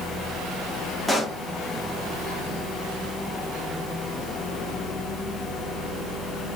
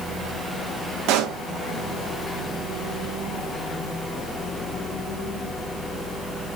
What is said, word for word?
(no speech)